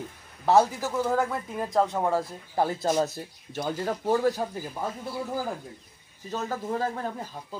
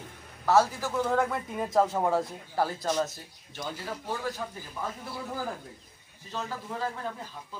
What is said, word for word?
বালতিতে করে ধরে রাখবেন, টিনের চাল সবার আছে, টালির চাল আছে, জল যেটা পড়বে ছাদ থেকে বালতিতে করে ধরে রাখবেন, সেই জলটা ধরে রাখবেন আপনি হাত